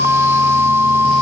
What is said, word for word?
(no speech)